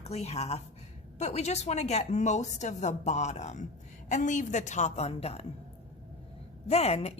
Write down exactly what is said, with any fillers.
exactly half, but we just want to get most of the bottom and leave the top undone. Then